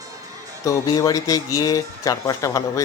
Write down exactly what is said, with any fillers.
তো বিয়েবাড়িতে গিয়ে চারপাশটা ভালোভাবে